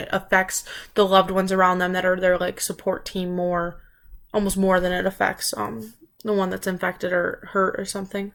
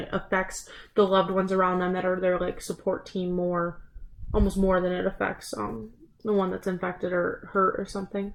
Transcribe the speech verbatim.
affects the loved ones around them that are their like support team more, almost more than it affects um the one that's infected or hurt or something.